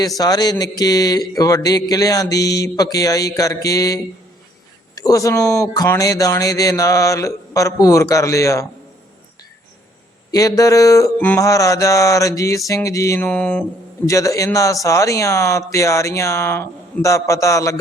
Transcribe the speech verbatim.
ਸਾਰੇ ਨਿੱਕੇ ਵੱਡੇ ਕਿਲਿਆਂ ਦੀ ਪਕਿਆਈ ਕਰਕੇ ਉਸ ਨੂੰ ਖਾਣੇ ਦਾਣੇ ਦੇ ਨਾਲ ਭਰਪੂਰ ਕਰ ਲਿਆ। ਇੱਧਰ ਮਹਾਰਾਜਾ ਰਣਜੀਤ ਸਿੰਘ ਜੀ ਨੂੰ ਜਦ ਇਹਨਾਂ ਸਾਰੀਆਂ ਤਿਆਰੀਆਂ ਦਾ ਪਤਾ ਲੱਗਾ